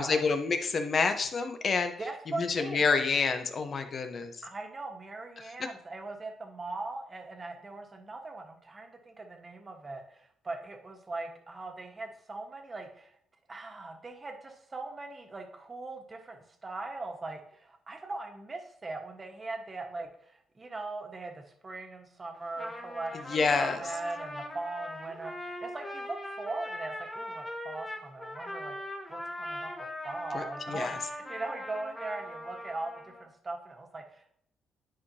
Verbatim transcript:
was able to mix and match them, and That's you what mentioned made Mary Ann's, oh my goodness. I know, Mary Ann's. I was at the mall, and and I there was another one, I'm trying to think of the name of it, but it was like, oh, they had so many, like, ah, they had just so many, like, cool different styles, like, I don't know, I miss that when they had that, like, you know, they had the spring and summer collection Yes. and the fall and winter. It's like you look forward to that, it's like, "Ooh, like, fall's coming, I wonder, like, what's coming up with fall?" For Like, you know yes. you know, you go in there and you look at all the different stuff, and it was like